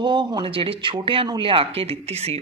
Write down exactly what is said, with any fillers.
ਉਹ ਹੁਣ ਜਿਹੜੇ ਛੋਟਿਆਂ ਨੂੰ ਲਿਆ ਕੇ ਦਿੱਤੀ ਸੀ